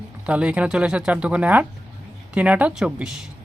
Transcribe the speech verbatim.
তাহলে এখানে চলে আসে চার দুগুণে আট, তিন আটা চব্বিশ।